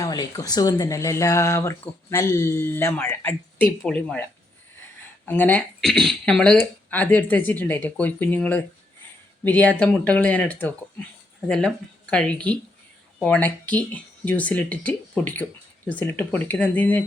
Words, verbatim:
അസ്സലാമലൈക്കും. സുഖം തന്നെയല്ലേ എല്ലാവർക്കും? നല്ല മഴ, അടിപൊളി മഴ. അങ്ങനെ നമ്മൾ ആദ്യം എടുത്ത് വെച്ചിട്ടുണ്ടായിട്ട് കോഴിക്കുഞ്ഞുങ്ങൾ വിരിയാത്ത മുട്ടകൾ ഞാൻ എടുത്ത് വെക്കും. അതെല്ലാം കഴുകി ഉണക്കി ജ്യൂസിലിട്ടിട്ട് പൊടിക്കും. ജ്യൂസിലിട്ട് പൊടിക്കുന്നത് എന്തിന്